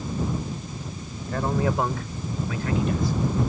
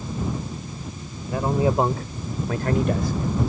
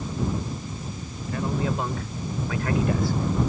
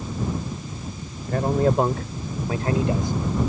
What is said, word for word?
Not only a bunk, my tiny desk.